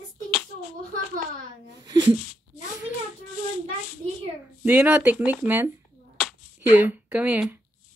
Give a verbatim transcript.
This thing's so long. Now we have to run back there. Do you know a technique, man? What? Here, come here.